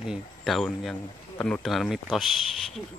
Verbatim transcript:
Ini daun yang penuh dengan mitos.